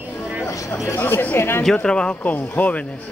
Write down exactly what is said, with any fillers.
Yo trabajo con jóvenes.